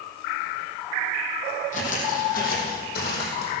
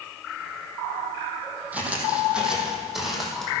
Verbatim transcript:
(no speech)